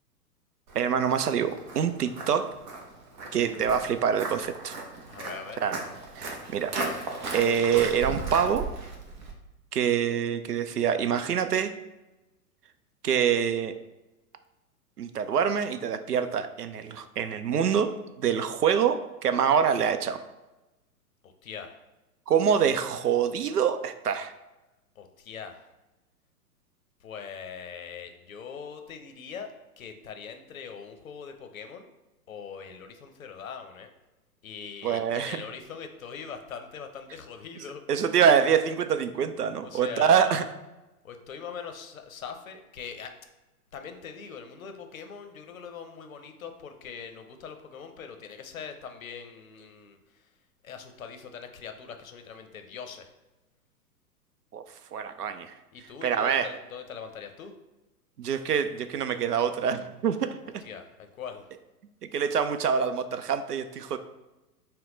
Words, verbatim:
Hermano, me ha salido un TikTok que te va a flipar el concepto. O sea, mira, eh, era un pavo que, que decía, imagínate que te duermes y te despiertas en el, en el mundo del juego que más horas le has echado. Hostia. ¿Cómo de jodido estás? Hostia. Pues yo te diría que estaría entre o un juego de Pokémon o el Horizon Zero Dawn, ¿eh? Y pues... en el Horizon estoy bastante, bastante jodido. Eso te iba a decir, cincuenta cincuenta, ¿no? O, sea, o está... o estoy más o menos safe, que también te digo, el mundo de Pokémon yo creo que lo vemos muy bonitos porque nos gustan los Pokémon, pero tiene que ser también asustadizo tener criaturas que son literalmente dioses. Pues fuera coña. ¿Y tú? Pero a ver... ¿Dónde te, dónde te levantarías tú? Yo es que, yo es que no me queda otra. Hostia, ¿en cuál? Es que le he echado mucha hora al Monster Hunter y estoy jodido.